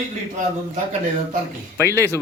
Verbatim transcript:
ਲੀਟਰਾਂ ਦੁੱਧ ਦਾ ਕੰਨੇ ਦਾ ਧਰ ਕੇ ਪਹਿਲੇ